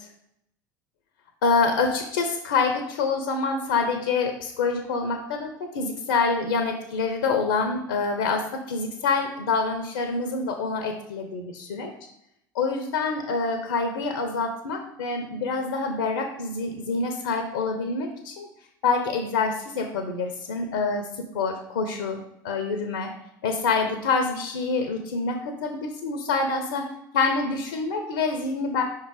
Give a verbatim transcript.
Eee, açıkçası kaygı çoğu zaman sadece psikolojik olmaktan öte fiziksel yan etkileri de olan, eee, ve aslında fiziksel davranışlarımızın da onu etkilediği bir süreç. O yüzden, eee, kaygıyı azaltmak ve biraz daha berrak bir zi zihne sahip olabilmek için belki egzersiz yapabilirsin. Eee, spor, koşu, eee, yürüme vs. bu tarz bir şeyi rutinine katabilirsin. Bu sayede aslında kendini düşünmek ve zihni